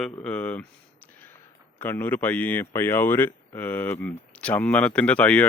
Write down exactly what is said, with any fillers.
കണ്ണൂർ പയ്യ പയ്യാവൂർ ചന്ദനത്തിൻ്റെ തൈ